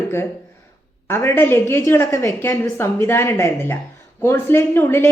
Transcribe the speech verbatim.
അവരുടെ ലഗേജുകളൊക്കെ വെക്കാൻ ഒരു സംവിധാനം ഉണ്ടായിരുന്നില്ല. കോൺസുലേറ്റിനുള്ളിലെ